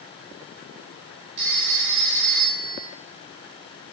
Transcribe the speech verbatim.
(no speech)